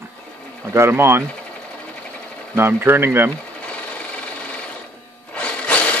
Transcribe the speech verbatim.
I got them on. Now I'm turning them.